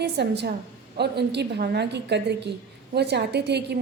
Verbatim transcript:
समझा और उनकी भावना की कद्र की। वह चाहते थे कि